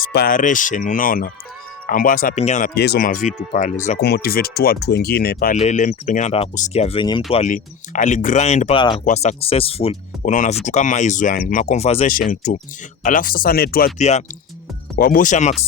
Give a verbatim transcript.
inspiration, unaona, ambao sasa pengine anapiga hizo mavitu pale za kumotivate tu watu wengine pale, ile mtu pengine anataka kusikia venye mtu ali ali grind paka kwa successful, unaona, vitu kama hizo, yani ma conversation tu. Alafu sasa net worth ya Wabosha Max